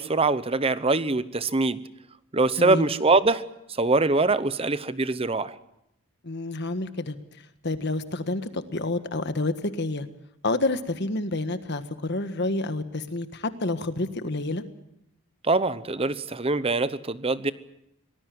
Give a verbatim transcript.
بسرعة وتراجعي الري والتسميد، ولو السبب تمام. مش واضح صوري الورق واسألي خبير زراعي. إمم، هاعمل كده. طيب لو استخدمت تطبيقات أو أدوات ذكية، أقدر أستفيد من بياناتها في قرار الري أو التسميد حتى لو خبرتي قليلة؟ طبعا تقدري تستخدمي بيانات التطبيقات دي